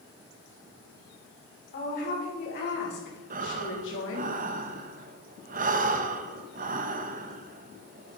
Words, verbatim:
Oh, how can you ask? She rejoined.